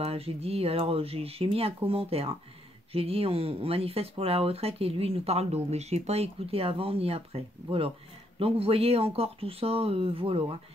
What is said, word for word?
J'ai dit, alors j'ai mis un commentaire. Hein. J'ai dit, on, on manifeste pour la retraite et lui il nous parle d'eau. Mais je n'ai pas écouté avant ni après. Voilà. Donc vous voyez encore tout ça, euh, voilà. Hein.